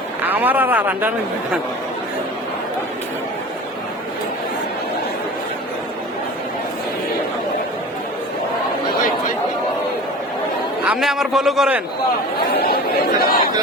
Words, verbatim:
আমার আর আরান্ডা নেই আপনি আমার ফলো করেন।